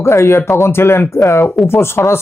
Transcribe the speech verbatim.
তখন ছিলেন উপস্বরাষ্ট্র